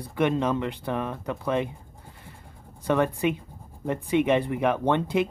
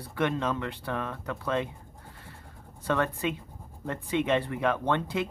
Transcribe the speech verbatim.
good numbers to, to play. So let's see. Let's see, guys. We got one take.